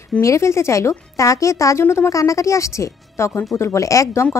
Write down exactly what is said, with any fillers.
মেরে ফেলতে চাইলো, তাকে তার জন্য তোমার কান্নাকাটি আসছে। তখন পুতুল বলে, একদম